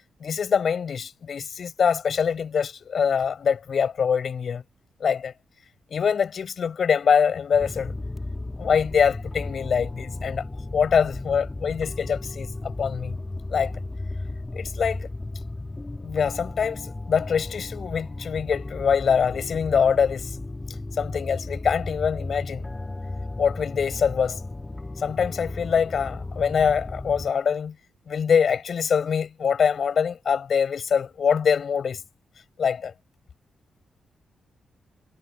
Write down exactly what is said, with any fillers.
This is the main dish. This is the specialty that uh, that we are providing here, like that. Even the chips looked embar- embarrassed. Why they are putting me like this, and what are why this ketchup is upon me, like that. It's like, yeah, sometimes the trust issue which we get while uh, receiving the order is something else. We can't even imagine what will they serve us. Sometimes I feel like uh, when I was ordering, will they actually serve me what I am ordering, or they will serve what their mood is, like that.